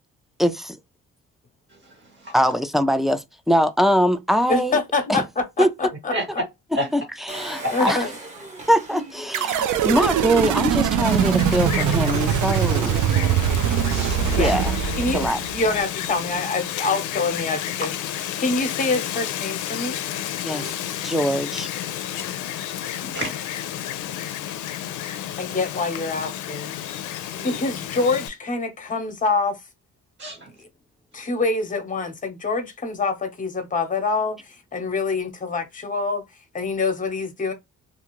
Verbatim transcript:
It's always somebody else. No, um, I, I not really. I'm just trying to get a feel for him. He's so, Okay. yeah, Can it's a you? lot. You don't have to tell me. I, I I'll fill in the adjectives. Can you say his first name for me? Yes, George. I get why you're asking. Because George kind of comes off two ways at once. Like George comes off like he's above it all and really intellectual and he knows what he's doing.